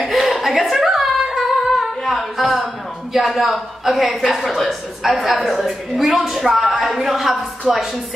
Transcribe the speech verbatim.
I guess we're not. Yeah, it was just, um, no. Yeah, no. Okay, effortless. It's effortless. effortless. We don't try. We don't have this collection.